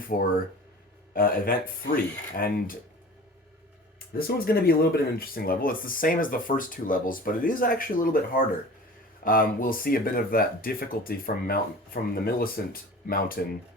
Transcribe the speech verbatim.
for uh, event three, and this one's going to be a little bit of an interesting level. It's the same as the first two levels, but it is actually a little bit harder. Um, we'll see a bit of that difficulty from Mount from the Millicent Mountain